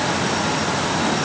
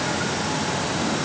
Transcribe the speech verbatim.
(no speech)